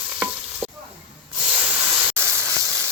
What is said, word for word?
(no speech)